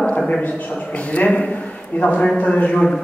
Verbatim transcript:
Portanto, é preciso só despedir. E da oferta de julho.